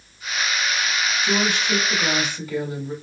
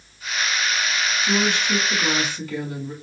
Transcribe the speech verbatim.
George took the glass again and